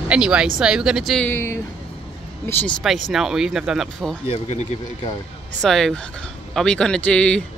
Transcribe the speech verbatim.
Anyway, so we're going to do Mission Space now, aren't we? We've never done that before. Yeah, we're going to give it a go. So, are we going to do